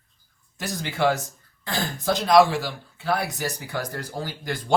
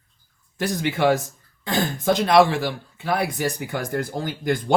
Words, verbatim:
This is because such an algorithm cannot exist because there's only there's one